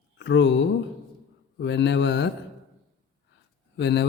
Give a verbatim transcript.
true whenever whenever